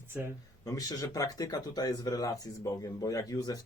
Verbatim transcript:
No myślę, że praktyka tutaj jest w relacji z Bogiem, bo jak Józef